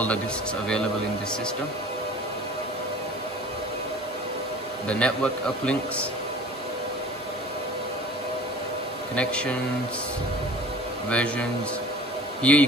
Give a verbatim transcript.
all the disks available in this system, the network uplinks, connections, versions. Here you